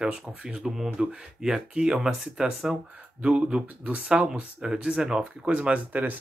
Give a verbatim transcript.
até os confins do mundo. E aqui é uma citação do, do, do Salmo dezenove. Que coisa mais interessante.